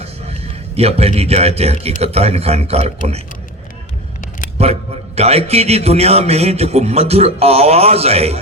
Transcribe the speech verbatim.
इहा पंहिंजी जाइ ते हक़ीक़त आहे, इन खां इनकार कोन्हे। पर गायकी जी दुनिया में जेको मधुर आवाज़ आहे